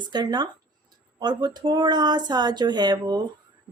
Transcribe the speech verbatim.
करना और वो थोड़ा सा जो है वो